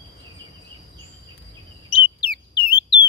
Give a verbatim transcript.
(no speech)